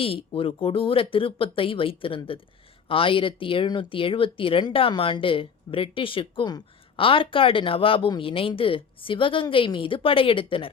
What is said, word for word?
ஒரு கொடூர திருப்பத்தை வைத்திருந்தது. ஆயிரத்தி எழுநூற்றி எழுபத்தி ரெண்டாம் ஆண்டு பிரிட்டிஷுக்கும் ஆற்காடு நவாபும் இணைந்து சிவகங்கை மீது படையெடுத்தனர்.